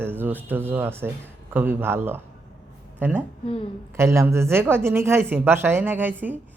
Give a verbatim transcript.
Juice টুসও আছে, খুবই ভালো, তাই না? খাইলাম যে যে কদিনই খাইছি, বাসায় এনে খাইছি,